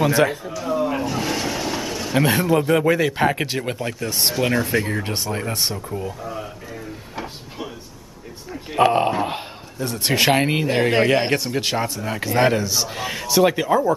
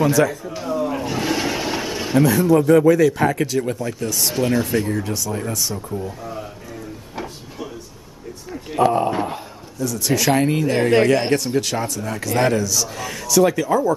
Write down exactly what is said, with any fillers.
One's that, and then the way they package it with like this Splinter figure, just like that's so cool. Ah, uh, is it too shiny? There you go. Yeah, get some good shots in that because that is. So like the artwork.